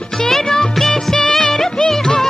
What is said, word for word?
शेरों के शेर भी हो।